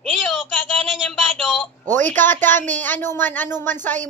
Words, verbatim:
Iyo, kagana niyang bado. O ikaw, Tami, ano man, ano man sa imo